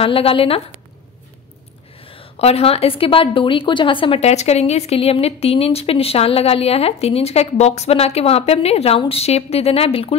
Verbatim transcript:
लगा लेना। और हाँ, इसके बाद डोरी को जहां से हम अटैच करेंगे इसके लिए हमने तीन इंच पे निशान लगा लिया है। तीन इंच का एक बॉक्स बना के वहां पे हमने राउंड शेप दे देना है बिल्कुल